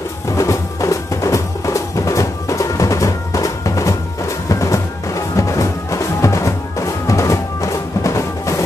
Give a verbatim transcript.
(no speech)